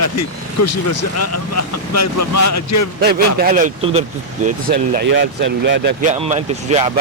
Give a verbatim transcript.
يعني كل شيء بس ما يطلع ما اجيب. طيب انت هلا بتقدر تسال العيال تسال اولادك يا اما انت شجاع